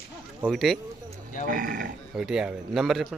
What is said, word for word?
ఒకటి ఒకటి యాభై నెంబర్ చెప్పండి.